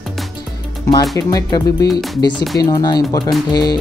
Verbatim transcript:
Market में कभी भी डिसिप्लिन होना इम्पोर्टेंट है।